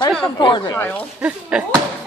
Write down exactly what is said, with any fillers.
Face important.